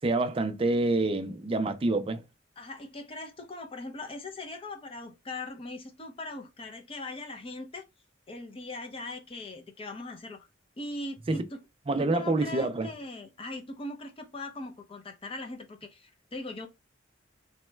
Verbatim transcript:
sea bastante llamativo, pues. Ajá, ¿y qué crees tú como, por ejemplo, ese sería como para buscar, me dices tú, para buscar que vaya la gente el día ya de que, de que vamos a hacerlo? Y, Sí, y sí, tú, como ¿tú tener una cómo crees publicidad, pues. que, ay, tú cómo crees que pueda como que contactar a la gente? Porque te digo, yo